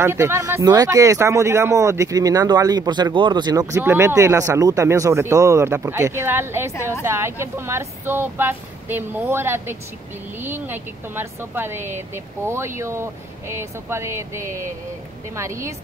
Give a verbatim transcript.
No es que estamos, digamos, discriminando a alguien por ser gordo, sino que no. simplemente la salud también sobre sí. todo, ¿verdad? Porque hay que dar, este, o sea, hay que tomar sopas de mora, de chipilín, hay que tomar sopa de, de pollo, eh, sopa de, de, de marisco.